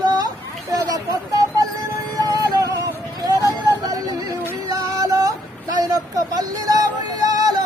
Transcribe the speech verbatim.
కొత్తపల్లి ఉయ్యాలో, తల్లి ఉయ్యాలో, సైనొక్క పల్లిలో ఉయ్యాలో.